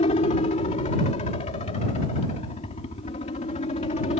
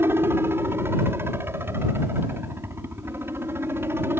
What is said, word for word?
(no speech)